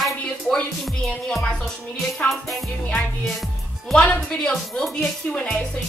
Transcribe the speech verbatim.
ideas, or you can D M me on my social media accounts and give me ideas. One of the videos will be a Q and A, so you